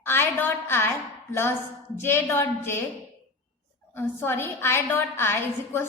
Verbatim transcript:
I dot I plus J dot J, uh, sorry, I dot I is equals